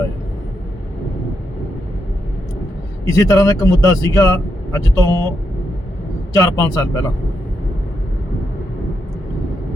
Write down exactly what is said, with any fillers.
ਇਸੇ ਤਰ੍ਹਾਂ ਦਾ ਇੱਕ ਮੁੱਦਾ ਸੀਗਾ ਅੱਜ ਤੋਂ ਚਾਰ ਪੰਜ ਸਾਲ ਪਹਿਲਾਂ।